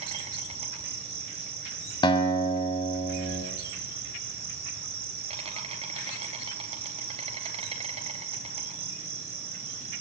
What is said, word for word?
(no speech)